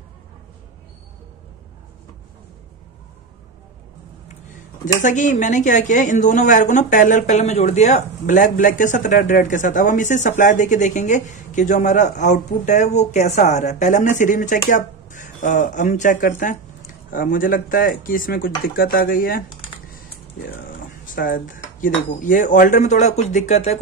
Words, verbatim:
जैसा कि मैंने क्या किया, इन दोनों वायर को ना पैरेलल पैरेलल में जोड़ दिया, ब्लैक ब्लैक के साथ, रेड रेड के साथ। अब हम इसे सप्लाई देके देखेंगे कि जो हमारा आउटपुट है वो कैसा आ रहा है। पहले हमने सीरीज में चेक किया, अब हम चेक करते हैं। आ, मुझे लगता है कि इसमें कुछ दिक्कत आ गई है शायद। ये देखो, ये ऑल्डर में थोड़ा कुछ दिक्कत है।